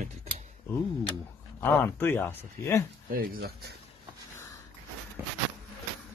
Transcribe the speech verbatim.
Uh, a întâia să fie. Exact.